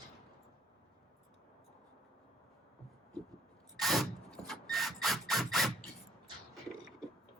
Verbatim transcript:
(no speech)